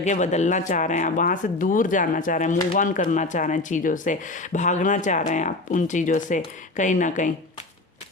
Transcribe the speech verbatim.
जगह बदलना चाह रहे हैं आप, वहाँ से दूर जाना चाह रहे हैं, मूव ऑन करना चाह रहे हैं चीज़ों से, भागना चाह रहे हैं आप उन चीज़ों से कहीं ना कहीं।